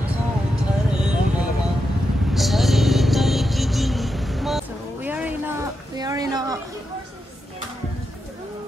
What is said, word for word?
So we are in a we are in a